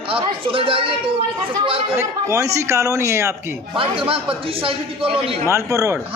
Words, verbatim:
आप सुधर जाइए तो शुक्रवार को। कौन सी कॉलोनी है आपकी? क्रमांक पच्चीस साइकिल की कॉलोनी, मालपुर रोड।